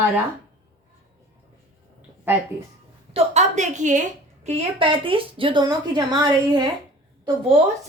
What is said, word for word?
बारह, पैंतीस। तो अब देखिए कि ये पैंतीस जो दोनों की जमा आ रही है तो वो